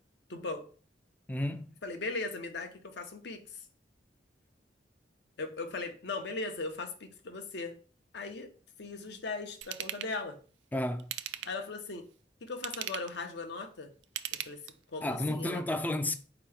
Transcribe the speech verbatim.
Tubão. Uhum. Falei, beleza, me dá aqui que eu faço um Pix. Eu, eu falei, não, beleza, eu faço Pix pra você. Aí fiz os dez na conta dela. Uhum. Aí ela falou assim, o que, que eu faço agora? Eu rasgo a nota? Eu falei assim, como ah, assim? Ah, tu não tá falando